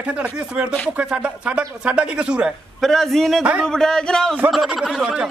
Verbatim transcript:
ਤੜਕੇ ਸਵੇਰ ਤੋਂ ਭੁੱਖੇ ਸਾਡਾ ਸਾਡਾ ਸਾਡਾ ਕੀ ਕਸੂਰ ਹੈ? ਫਿਰ ਅਸੀਂ ਨੇ ਤੁਹਾਨੂੰ ਬਿਠਾਇਆ ਜਨਾਬ, ਤੁਹਾਡਾ ਕੀ ਕਸੂਰ?